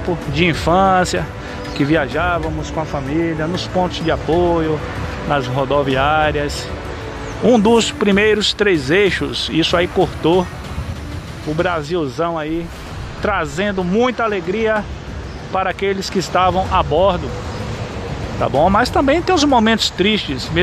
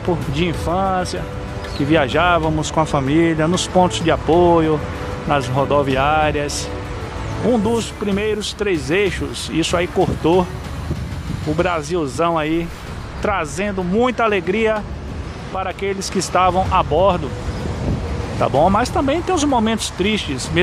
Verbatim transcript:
De infância, que viajávamos com a família nos pontos de apoio, nas rodoviárias. Um dos primeiros três eixos, isso aí cortou o Brasilzão aí, trazendo muita alegria para aqueles que estavam a bordo, tá bom? Mas também tem os momentos tristes,